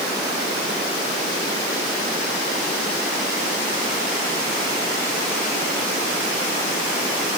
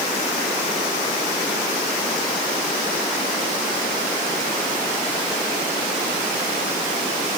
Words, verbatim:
(no speech)